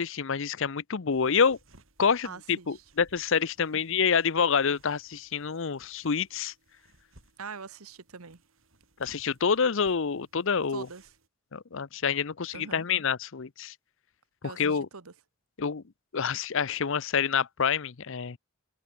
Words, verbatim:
assisti, mas disse que é muito boa. E eu gosto, ah, tipo, dessas séries também de advogado. Eu tava assistindo Suits. Ah, eu assisti também. Assistiu todas ou... Toda, ou... Todas. Eu ainda não consegui uhum. terminar Suits. Porque eu, eu, eu achei uma série na Prime, é,